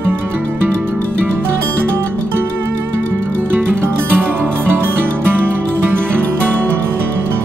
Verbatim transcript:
(no speech)